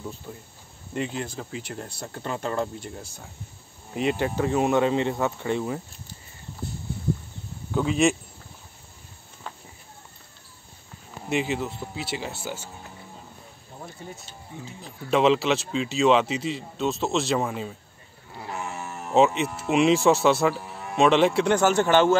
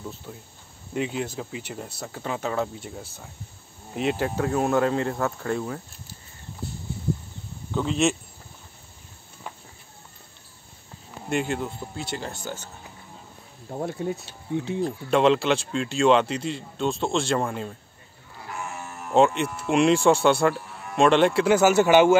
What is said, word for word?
दोस्तों ये देखिए इसका पीछे का हिस्सा कितना तगड़ा पीछे का हिस्सा है। ये ट्रैक्टर के ओनर है मेरे साथ खड़े हुए हैं, क्योंकि ये देखिए दोस्तों पीछे का हिस्सा इसका double clutch PTO double clutch PTO आती थी दोस्तों उस जमाने में, और उन्नीस सौ सड़सठ मॉडल है। कितने साल से खड़ा हुआ है?